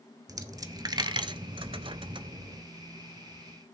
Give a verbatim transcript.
(no speech)